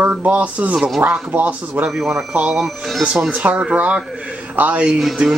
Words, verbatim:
hard bosses, or the rock bosses, whatever you want to call them. This one's hard rock. I do